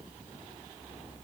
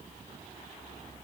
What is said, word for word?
(no speech)